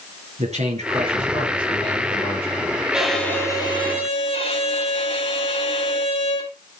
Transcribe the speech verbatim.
The change pressure points.